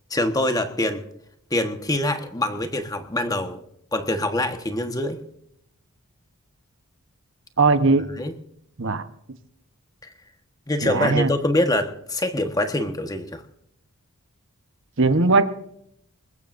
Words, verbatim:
Trường tôi là tiền tiền thi lại bằng với tiền học ban đầu, còn tiền học lại thì nhân rưỡi. Ôi gì. Đấy. Và Như trường đã bạn thì nha. tôi không biết là xét điểm quá trình kiểu gì nhỉ? Điểm quá